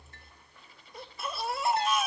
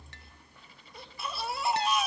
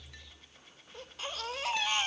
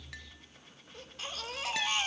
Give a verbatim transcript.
(no speech)